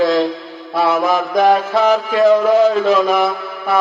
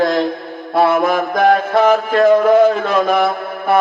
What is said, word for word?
আমার দেখার কেউ রইল না।